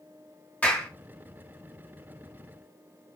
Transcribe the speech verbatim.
(no speech)